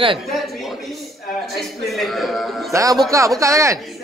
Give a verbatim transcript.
Kan? Explain later. Jangan buka, buka kan?